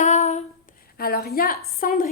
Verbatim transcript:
Alors, il y a Sandrine